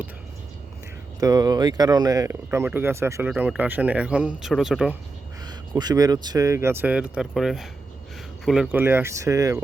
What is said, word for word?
তো ওই কারণে টমেটো গাছে আসলে টমেটো আসেনি। এখন ছোট ছোট কুশি বেরোচ্ছে গাছের, তারপরে ফুলের কলি আসছে।